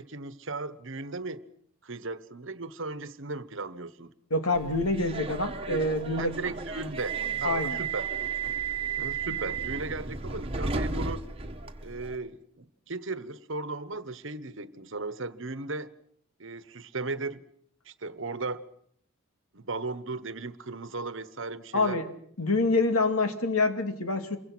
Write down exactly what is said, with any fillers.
Peki nikah düğünde mi kıyacaksın direkt yoksa öncesinde mi planlıyorsun? Yok abi düğüne gelecek adam. Ee, düğüne... Ha, direkt düğünde. Tamam, aynen. Süper. Yani süper. Düğüne gelecek ama nikah memuru e, getirilir. Sorun olmaz da şey diyecektim sana. Mesela düğünde e, süslemedir. İşte orada balondur, ne bileyim kırmızı halı vesaire bir şeyler. Abi düğün yeriyle anlaştığım yer dedi ki ben süs